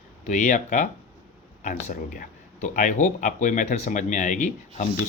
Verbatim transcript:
तो ये आपका आंसर हो गया। तो आई होप आपको ये मेथड समझ में आएगी। हम